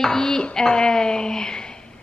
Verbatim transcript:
E é...